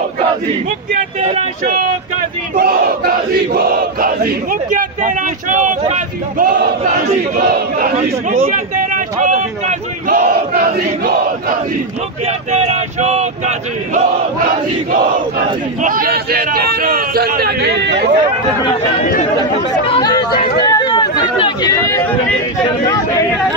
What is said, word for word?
मुख्य तेरा शोक काजी गो काजी गो काजी मुख्य तेरा शोक काजी गो काजी गो काजी मुख्य तेरा शोक काजी गो काजी गो काजी मुख्य तेरा शोक काजी गो काजी गो काजी मुख्य तेरा शोक जिंदगी जिंदगी